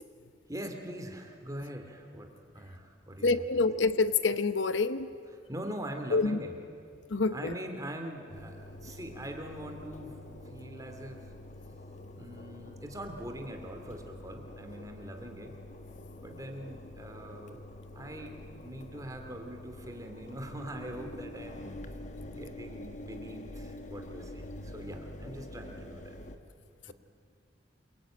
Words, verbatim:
Yes, please go ahead. What uh, what do you Let me know if it's getting boring. No, no, I'm loving it. I Okay. mean, I'm uh, see, I don't want to feel as if mm, it's not boring at all. First of all, I mean, I'm loving it, but then uh, I need to have probably to fill in. You know, I hope that I'm getting beneath what you're saying. So yeah, I'm just trying to do that.